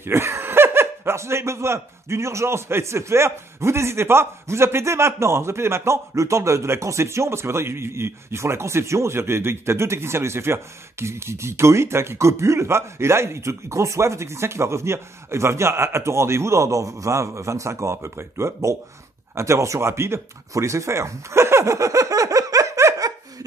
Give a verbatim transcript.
Alors si vous avez besoin d'une urgence à S F R, vous n'hésitez pas, vous appelez dès maintenant, vous appelez dès maintenant, le temps de la, de la conception, parce que maintenant ils, ils, ils font la conception, c'est-à-dire qu'il y a deux techniciens de S F R qui, qui, qui coïtent, hein, qui copulent, hein, et là ils, ils conçoivent le technicien qui va revenir, il va venir à, à ton rendez-vous dans, dans vingt, vingt-cinq ans à peu près, tu vois. Bon, intervention rapide, faut laisser faire.